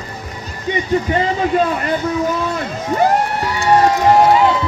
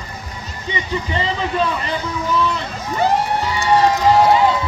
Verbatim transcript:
Get your cameras out, everyone!